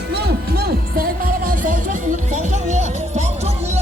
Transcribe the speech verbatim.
ลูกลูกแซงมาประมาณสองช่องสองช่องเรือสองช่องเรือ